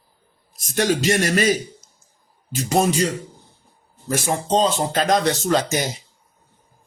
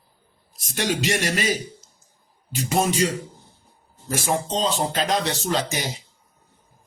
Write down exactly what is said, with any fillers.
C'était le bien-aimé du bon Dieu. Mais son corps, son cadavre est sous la terre.